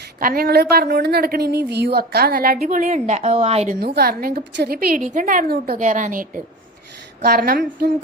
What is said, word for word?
കാരണം ഞങ്ങൾ പറഞ്ഞുകൊണ്ട് നടക്കണ ഇനി വ്യൂ ഒക്കെ നല്ല അടിപൊളി ഉണ്ടാ ആയിരുന്നു. കാരണം ഞങ്ങൾക്ക് ചെറിയ പേടിയൊക്കെ ഉണ്ടായിരുന്നു കേട്ടോ കയറാനായിട്ട്. കാരണം നമുക്ക്